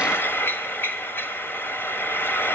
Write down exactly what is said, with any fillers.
(no speech)